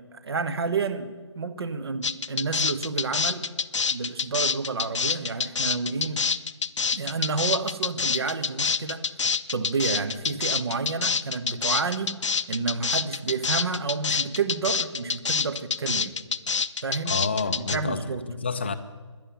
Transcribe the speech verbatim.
يعني حاليا ممكن النزل لسوق العمل بالاصدار اللغه العربيه، يعني احنا ناويين، لان هو اصلا كان بيعالج مشكله طبيه، يعني في فئه معينه كانت بتعاني ان محدش بيفهمها او مش بتقدر مش بتقدر تتكلم، فاهم؟ اه بتعمل صوت مثلا